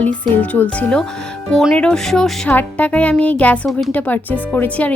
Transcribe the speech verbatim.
Sell চলছিল। পনেরোশো ষাট টাকায় আমি এই গ্যাস ওভেনটা পারচেস করেছি। আর